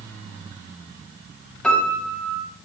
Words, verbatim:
(no speech)